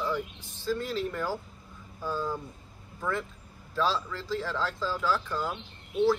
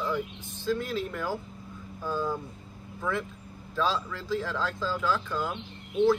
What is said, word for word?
uh, send me an email, um, brent dot ridley at i cloud dot com, or